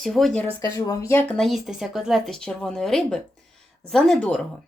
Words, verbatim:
Сьогодні розкажу вам, як наїстися котлети з червоної риби за недорого.